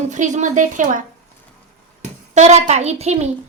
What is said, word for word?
फ्रीजमध्ये ठेवा. तर आता इथे मी